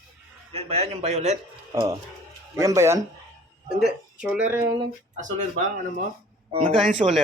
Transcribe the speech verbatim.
Yan ba yan? Yung violet? Oo. Yan ba yan? Hindi. Solar yan. Ah, solar ba? Ano mo? Nagkain solar.